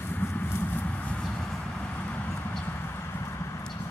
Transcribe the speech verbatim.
(no speech)